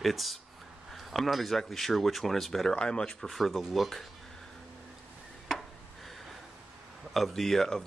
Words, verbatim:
It's, I'm not exactly sure which one is better. I much prefer the look of the uh, of